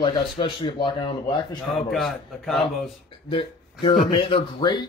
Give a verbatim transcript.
Like especially a black eye on the blackfish combos. Oh god, the combos. Uh, they're they're, they're great.